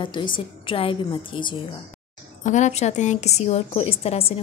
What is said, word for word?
तो इसे ट्राई भी मत कीजिएगा। अगर आप चाहते हैं किसी और को इस तरह से